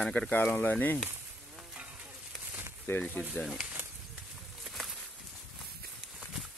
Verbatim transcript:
వెనకటి కాలంలోని తేల్చిద్దని